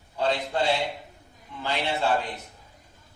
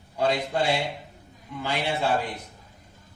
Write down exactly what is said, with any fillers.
और इस पर है माइनस आवेश।